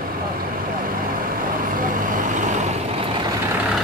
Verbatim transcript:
(no speech)